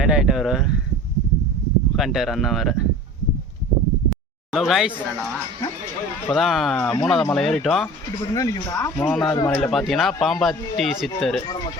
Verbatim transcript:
ஆயிட்டவர் உட்காந்துட்டார் அண்ணன் வேறு. Hello guys, இப்போ தான் மூணாவது மலை ஏறிட்டோம். மூணாவது மலையில் பார்த்தீங்கன்னா பாம்பாட்டி சித்தர்